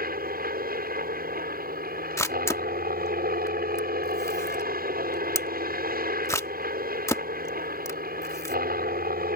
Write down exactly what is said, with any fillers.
(no speech)